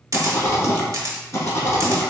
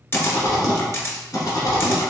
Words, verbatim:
(no speech)